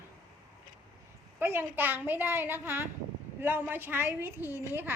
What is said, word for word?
ก็ยังกางไม่ได้นะคะเรามาใช้วิธีนี้ค่ะ